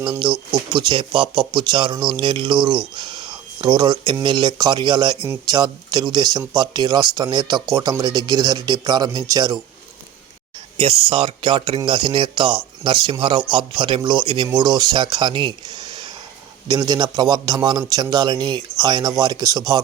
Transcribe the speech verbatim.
నందు ఉప్పు చేప పప్పు చారును నెల్లూరు రూరల్ ఎమ్మెల్యే కార్యాలయ ఇన్ఛార్జ్ తెలుగుదేశం పార్టీ రాష్ట్ర నేత కోటమిరెడ్డి గిరిధర్ రెడ్డి ప్రారంభించారు. ఎస్ఆర్ క్యాటరింగ్ అధినేత నరసింహారావు ఆధ్వర్యంలో ఇది మూడో శాఖ అని దినదిన ప్రవర్ధమానం చెందాలని ఆయన వారికి శుభా